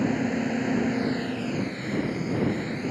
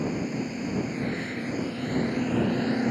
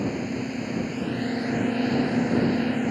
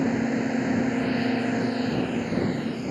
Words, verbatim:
(no speech)